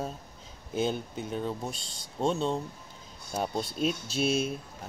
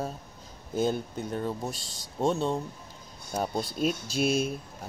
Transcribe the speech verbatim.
L. Pilarobos onum, tapos eight J,